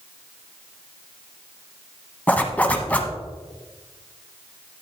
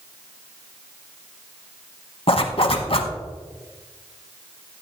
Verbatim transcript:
(no speech)